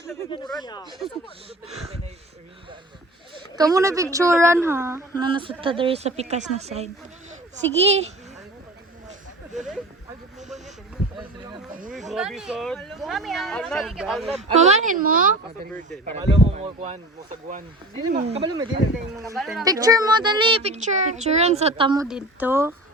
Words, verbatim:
Kamu na picturean ha. Na nasa tadari sa pikas na side. Sige. Pamanin mo? Kabalo mo mo kuan, mo sagwan. Kabalo mo dili. Picture mo dali, picture. Picturean sa tamo dito.